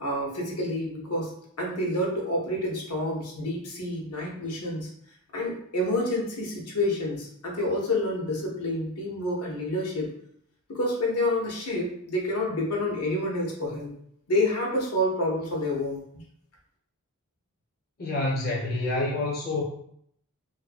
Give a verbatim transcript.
uh, physically, because and they learn to operate in storms, deep sea, night missions, and emergency situations. And they also learn discipline, teamwork, and leadership, because when they are on the ship, they cannot depend on anyone else for help. They have to solve problems on their own. Yeah, exactly. I also